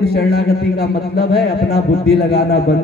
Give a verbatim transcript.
शरणागति का मतलब है अपना बुद्धि लगाना बंद